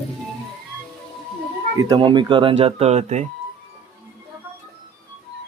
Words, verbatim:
इथं मम्मी करंजा तळते.